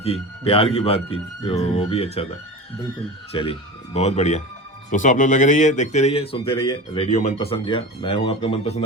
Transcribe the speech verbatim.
की प्यार की बात की, तो वो भी अच्छा था। बिल्कुल, चलिए बहुत बढ़िया दोस्तों, आप लोग लगे रहिए, देखते रहिए, सुनते रहिए रेडियो मनपसंद। या मैं हूँ आपका मनपसंद